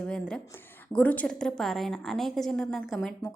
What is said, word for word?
ಅಂದರೆ ಗುರುಚರಿತ್ರೆ ಪಾರಾಯಣ. ಅನೇಕ ಜನರು ನಾನು ಕಮೆಂಟ್ ಮುಖ